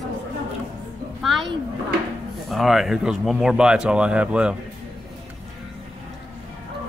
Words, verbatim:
Five bites. All right, here goes one more bite. That's all I have left.